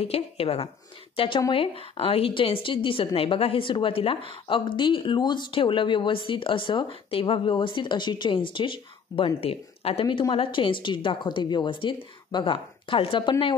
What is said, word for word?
ठीक आहे, हे बघा त्याच्यामुळे ही चेन स्टिच दिसत नाही. बघा हे सुरुवातीला अगदी लूज ठेवलं व्यवस्थित असं, तेव्हा व्यवस्थित अशी चेन स्टिच बनते. आता मी तुम्हाला चेन स्टिच दाखवते व्यवस्थित. बघा खालचा पण नाही